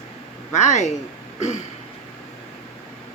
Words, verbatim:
Right.